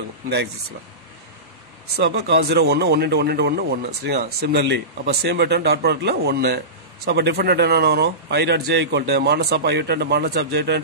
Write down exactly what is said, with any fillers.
இந்த ஆக்சிஸ்ல. ஸோ அப்போ cos zero ஒன்று ஒன்று இன்ட்டு ஒன்று இன்ட்டு ஒன்று ஒன்று சரிங்களா. சிமிலர்லி அப்போ சேம் பேட்டர்ன் டாட் ப்ராடக்ட்ல ஒன்று. ஸோ அப்போ டிஃபரெண்ட் என்ன வரும் I dot J equal to Manas of I dot Manas of J